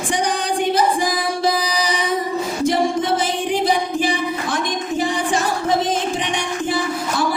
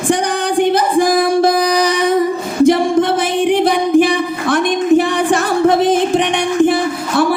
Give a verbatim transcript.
సదాశివ సాంబ జంభ వైరి వంధ్య అనింధ్య సాంభవి ప్రణంధ్య